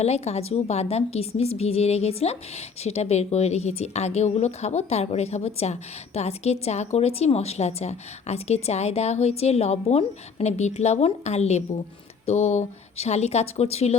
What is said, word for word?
বেলায় কাজু বাদাম কিশমিশ ভিজিয়ে রেখেছিলাম, সেটা বের করে রেখেছি। আগে ওগুলো খাবো, তারপরে খাবো চা। তো আজকে চা করেছি মশলা চা। আজকে চায়ে দেওয়া হয়েছে লবণ, মানে বিট লবণ আর লেবু। তো শালি কাজ করছিল